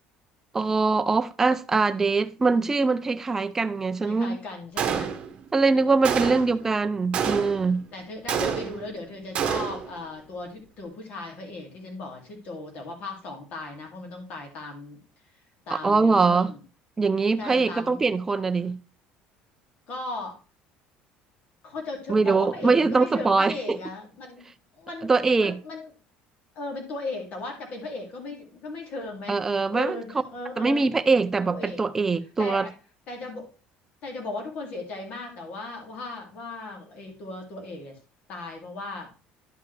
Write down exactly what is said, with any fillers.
เออ Of Us Are Dead มันชื่อมันคล้ายๆกันไงฉันคล้ายๆกันใช่ไหมก็เลยนึกว่ามันเป็นเรื่องเดียวกันเออแต่เธอถ้าเธอไปดูแล้วเดี๋ยวเธอจะชอบเอ่อตัวที่ตัวผู้ชายพระเอกที่ฉันบอกชื่อโจแต่ว่าภาคสองตายนะเพราะมันต้องตายตามตามอ๋อเหรอเรื่องอย่างนี้พใช่ระเอกตามก็ต้องเปลี่ยนคนนะดิก็เขาจะเธอไม่รู้บอกว่าพระเอกมันก็ไม่ต้องไม่เชิงพสปอย ระเอกอะมันมัน ตัวเอกมันมันเออเป็นตัวเอกแต่ว่าจะเป็นพระเอกก็ไม่ก็ไม่เชิงไหมเออเออเออไม่เขาเออเออจะไม่มีพระเอกแต่แบบเป็นตัวเอกตัวเอกตัแต่วแต่จะบอกแต่จะบอกว่าทุกคนเสียใจมากแต่ว่าว่าว่าไอ้ตัวตัวเอกเนี่ยตายเพราะว่า